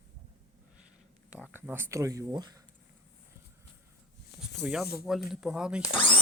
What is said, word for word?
Так, на струю. Струя доволі непоганий.